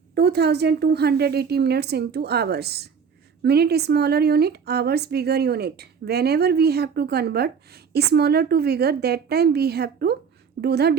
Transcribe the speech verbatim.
two thousand two hundred eighty minutes into hours. Minute smaller unit, hours bigger unit. Whenever we have to convert smaller to bigger, that time we have to do the